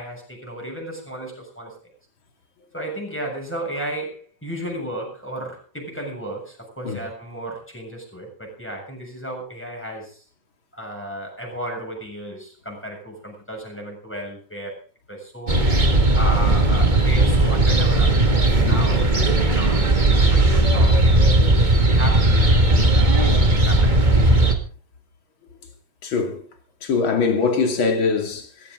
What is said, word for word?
has taken over, even the smallest of smallest things. So I think, yeah, this is how A I usually work or typically works. Of course, there are more changes to it, but yeah, I think this is how A I has uh, evolved over the years compared to from twenty eleven twelve, where it was so uh, where so underdeveloped. Now, you know, we have True, true. I mean, what you said is